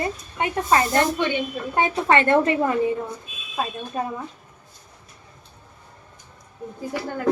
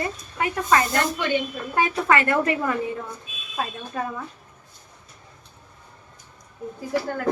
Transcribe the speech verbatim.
তাই তো ফায়দা করি আমি করি তাই তো ফায়দা উঠাইবো আমি ফায়দা উঠার আমার